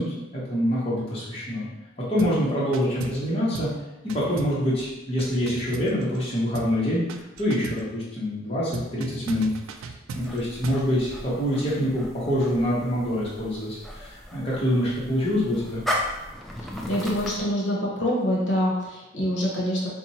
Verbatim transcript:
Это на хобби посвящено. Потом можно продолжить чем-то заниматься, и потом, может быть, если есть еще время, допустим, выходной день, то еще, допустим, двадцать-тридцать минут. То есть, может быть, такую технику, похожую на помодоро использовать. Как ты думаешь, это получилось бы у тебя? Я думаю, что нужно попробовать, да, и уже, конечно,